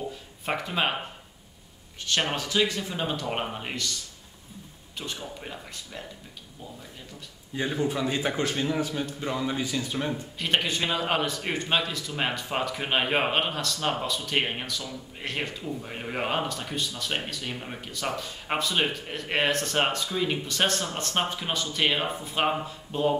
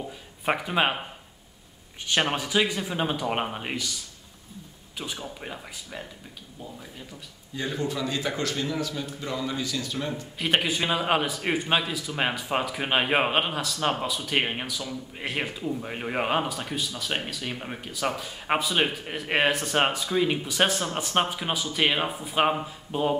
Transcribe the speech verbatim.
faktum är, känner man sig trygg i sin fundamentala analys, då skapar det faktiskt väldigt mycket bra möjligheter också. Gäller fortfarande hitta kursvinnare som ett bra analysinstrument? Hitta kursvinnare är ett alldeles utmärkt instrument för att kunna göra den här snabba sorteringen som är helt omöjlig att göra annars när kurserna svänger så himla mycket. Så att, absolut, så att säga, screeningprocessen, att snabbt kunna sortera, få fram bra